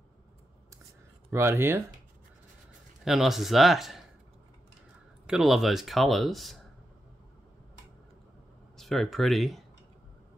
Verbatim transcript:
right here. How nice is that? Gotta love those colours. It's very pretty.